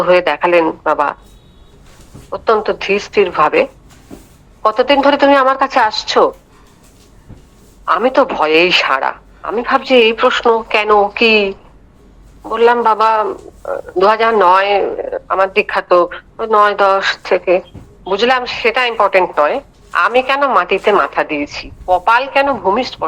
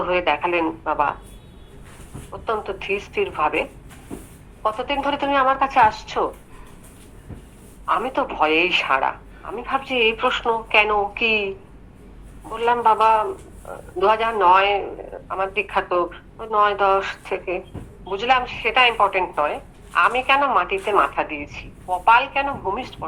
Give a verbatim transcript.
হয়ে দেখালেন বাবা অত্যন্ত ধীর স্থির ভাবে। কতদিন ধরে তুমি আমার কাছে আসছো? আমি তো ভয়েই সারা। আমি ভাবছি এই প্রশ্ন কেন, কি? বললাম বাবা দু হাজার নয় আমার দীক্ষা, তো নয় দশ থেকে বুঝলাম সেটা ইম্পর্টেন্ট নয়। আমি কেন মাটিতে মাথা দিয়েছি, কপাল কেন ভূমিষ্ঠ